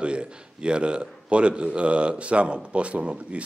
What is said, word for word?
Jer pored uh, samog poslovnog i